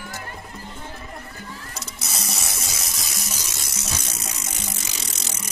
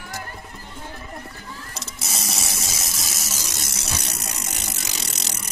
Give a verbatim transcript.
(no speech)